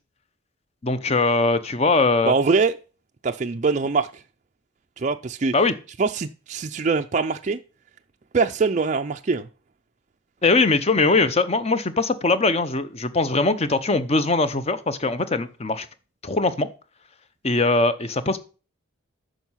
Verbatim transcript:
Donc, euh, tu vois, Bah, euh, en vrai, t'as fait une bonne remarque. Tu vois, parce que bah oui. je pense que si, si tu l'aurais pas remarqué, personne l'aurait remarqué, hein. Eh oui, mais tu vois, mais oui, ça, moi, moi je fais pas ça pour la blague, hein. Je, je pense vraiment que les tortues ont besoin d'un chauffeur parce qu'en fait elles, elles marchent trop lentement et, euh, et ça pose